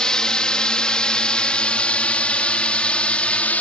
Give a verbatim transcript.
(no speech)